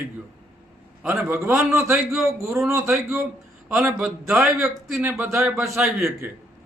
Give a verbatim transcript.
ગયો અને ભગવાનનો થઈ ગયો, ગુરુનો થઈ ગયો અને બધાય વ્યક્તિને બધાય બસાવી શકે.